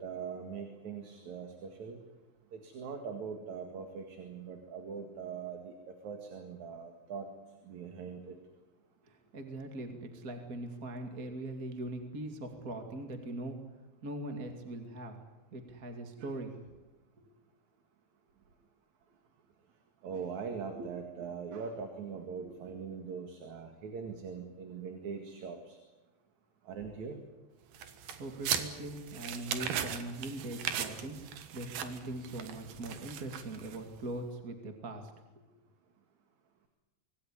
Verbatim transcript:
uh, make things uh, special. It's not about uh, perfection, but about uh, the efforts and uh, thoughts behind it. Exactly. It's like when you find a really unique piece of clothing that you know no one else will have. It has a story. Oh, I love that. Uh, you're talking about finding those uh, hidden gems in vintage shops, aren't you? Oh, precisely, and with an vintage clothing, there's something so much more interesting about clothes with a past.